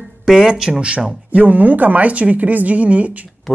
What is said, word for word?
pet no chão. E eu nunca mais tive crise de rinite.